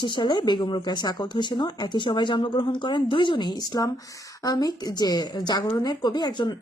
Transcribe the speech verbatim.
সালে বেগম রোকেয়া সাখাওয়াত হোসেনও একই সময় জন্মগ্রহণ করেন। দুইজনেই ইসলামিক যে জাগরণের কবি, একজন